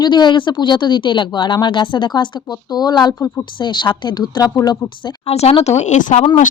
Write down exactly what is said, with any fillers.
যদি হয়ে গেছে পূজা তো দিতেই লাগবে। আর আমার গাছে দেখো আজকে কত লাল ফুল ফুটছে, সাথে ধুতরা ফুলও ফুটছে। আর জানো তো এই শ্রাবণ মাস